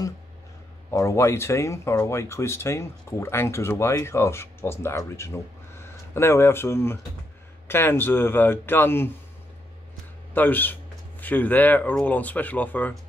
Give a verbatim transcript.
our away team, our away quiz team, called Anchors Away. Oh, wasn't that original? And now we have some cans of uh, gun. Those few there are all on special offer